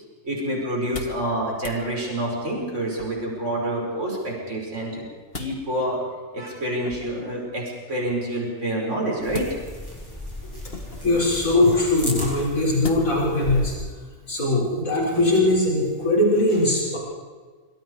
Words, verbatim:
It may produce a generation of thinkers with broader perspectives and deeper experiential, experiential knowledge, right? You're so true. I mean, there's no doubt in it. So that vision is incredibly inspiring.